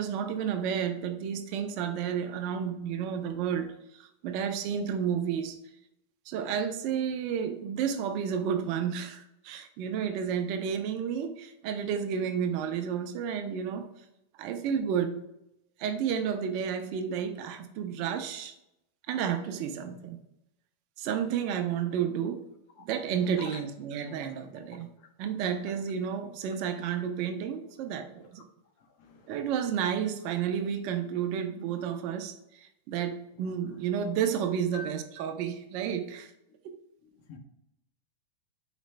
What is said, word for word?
was not even aware that these things are there around, you know, the world, but I've seen through movies. So I'll say this hobby is a good one. You know, it is entertaining me and it is giving me knowledge also, and you know, I feel good. At the end of the day, I feel like I have to rush and I have to see something. Something I want to do that entertains me at the end of the day. And that is, you know, since I can't do painting, so that was it. It was nice. Finally, we concluded, both of us, that, mm, you know, this hobby is the best hobby, right?